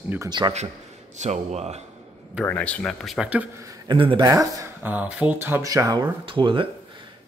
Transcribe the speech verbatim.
new construction. So uh, very nice from that perspective. And then the bath, uh, full tub shower, toilet.